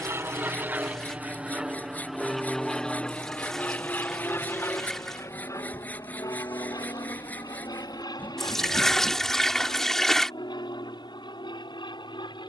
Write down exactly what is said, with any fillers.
(no speech)